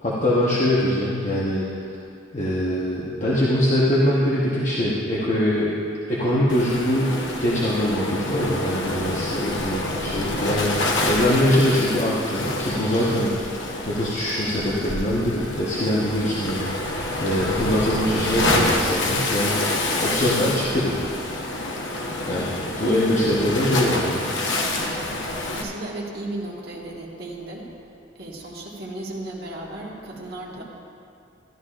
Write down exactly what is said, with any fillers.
Hatta ben şöyle diyeceğim yani e, bence bunun sebeplerinden biri bir tık şey eko, ekonomik özgürlüğü geç anlamadık. Yani evlenmeye çalışıyor arttı. Ki bunlar da nefes düşüşün sebeplerinden biri. Eskiden biliyorsunuz. Bunlar da bunu yaşamak yani otuz yaşlar çıktı. Yani bu evde sebepleri yok. Aslında evet iyi bir noktaya değindi. E, sonuçta feminizmle beraber kadınlar da